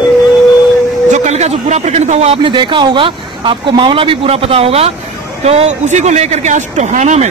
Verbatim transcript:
जो कल का जो पूरा प्रकरण था वो आपने देखा होगा, आपको मामला भी पूरा पता होगा। तो उसी को लेकर के आज टोहाना में